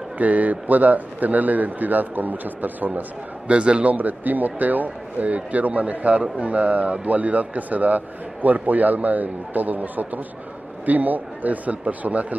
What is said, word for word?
que pueda tener la identidad con muchas personas. Desde el nombre Timoteo, eh, quiero manejar una dualidad que se da cuerpo y alma en todos nosotros. Timo es el personaje